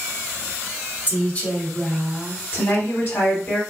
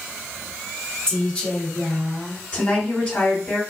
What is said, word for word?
D J Ra. Tonight he retired barefoot.